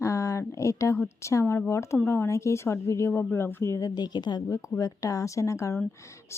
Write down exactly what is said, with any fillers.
আর এটা হচ্ছে আমার বর। তোমরা অনেকেই শর্ট ভিডিও বা ব্লগ ভিডিওতে দেখে থাকবে, খুব একটা আসে না কারণ